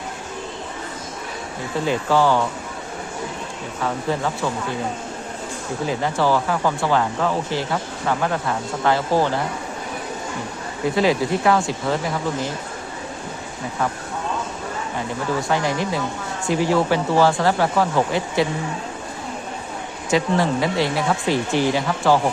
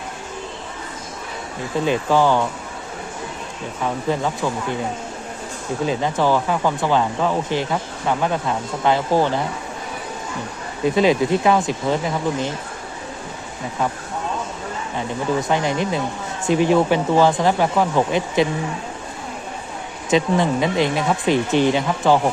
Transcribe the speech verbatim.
ดิสเพลย์เรทก็เดี๋ยวพาเพื่อนรับชมอีกทีนึงดิสเพลย์เรทหน้าจอค่าความสว่างก็โอเคครับตามมาตรฐานสไตล์ Oppo นะฮะดิสเพลย์เรทอยู่ที่เก้าสิบเฮิร์ตซ์นะครับรุ่นนี้นะครับเดี๋ยวมาดูไส้ในนิดนึง ซี พี ยู เป็นตัว Snapdragon หก เอส Gen เจ็ด หนึ่งนั่นเองนะครับ โฟร์จี นะครับจอหก